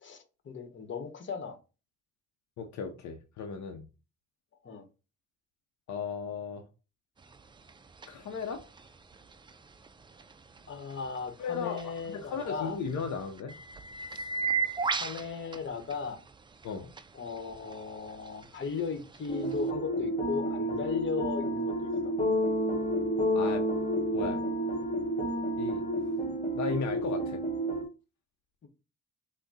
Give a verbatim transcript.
근데 너무 크잖아. 오케이, 오케이. 그러면은, 응. 어, 카메라? 아, 카메라, 근데 카메라 카메라가, 중국이 유명하지 않은데? 카메라가, 어, 어, 달려있기도 한 것도 있고, 안 달려있는 것도 아, 뭐야. 이, 나 이미 알 것 같아.